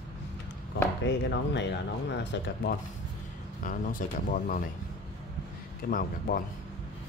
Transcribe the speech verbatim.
Còn cái cái nón này là nón sợi carbon, à, nón sợi carbon màu này, cái màu carbon